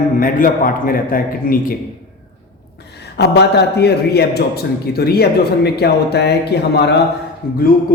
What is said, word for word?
Medulla part में रहता है किडनी के। अब बात आती है रीएब्जॉर्प्शन की। तो रीएब्जॉर्प्शन में क्या होता है कि हमारा ग्लूकोज